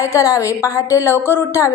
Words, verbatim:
काय करावे? पहाटे लवकर उठावे.